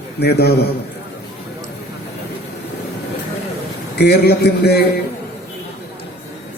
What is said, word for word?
നേതാവ് കേരളത്തിന്റെ